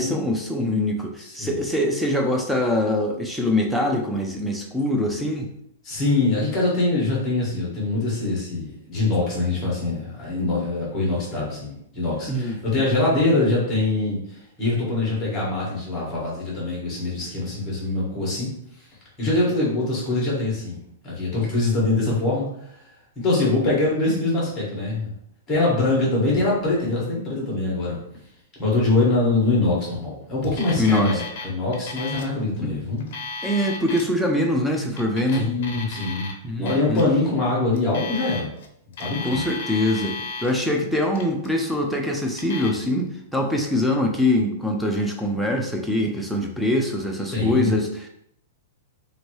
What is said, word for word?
são, são únicos. Você já gosta estilo metálico, mais, mais escuro, assim? Sim, aqui cada tem, já tem assim, eu tenho muito esse, esse de inox, né? A gente fala assim, a inox, o inoxidado, assim, de inox. Uhum. Eu tenho a geladeira, já tem, e eu estou planejando pegar a máquina de lavar vasilha também, com esse mesmo esquema, assim, com essa mesma cor, assim. Eu já tenho outras coisas que já tem, assim, aqui, eu estou visitando dessa forma. Então, assim, eu vou pegando nesse mesmo aspecto, né? Tem ela branca também, tem ela preta, tem ela tem preta também agora. Mas eu tô de olho no, no inox normal. É um pouquinho mais inox. Caro, inox, mas é mais bonito também. É, porque suja menos, né? Se for ver, né? Sim, sim. Hum, aí um paninho com água ali, álcool já é. Tá, com certeza. Eu achei que tem um preço até que acessível, sim. Tava pesquisando aqui, enquanto a gente conversa aqui, questão de preços, essas sim. coisas.